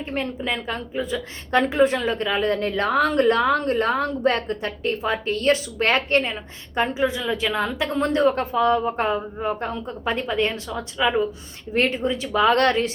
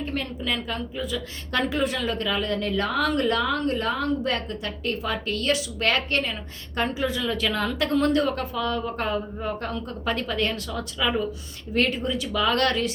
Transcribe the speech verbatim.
నేను కంక్లూజన్ కన్క్లూజన్లోకి రాలేదండి. Long long long back thirty forty years బ్యాకే నేను కన్క్లూజన్లో వచ్చాను. అంతకుముందు ఒక ఫా ఒక ఒక ఇంకొక పది పదిహేను సంవత్సరాలు వీటి గురించి బాగా రీసెర్చ్